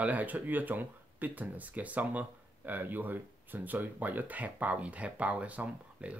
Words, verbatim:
你係出於一種 bitterness 嘅心啊，誒、呃、要去純粹為咗踢爆而踢爆嘅心嚟